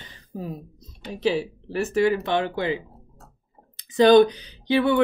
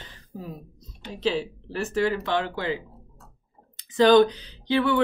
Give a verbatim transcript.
Hmm. Okay, let's do it in Power Query. So here we were